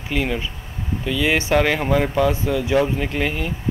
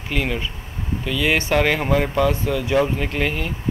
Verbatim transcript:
Cleaner. तो ये सारे हमारे पास जॉब्स निकले हैं।